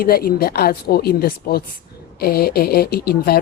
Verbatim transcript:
either in the arts or in the sports uh, uh, environment.